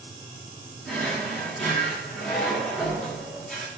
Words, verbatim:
(no speech)